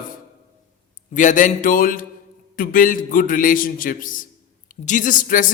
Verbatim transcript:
We are then told to build good relationships. Jesus stresses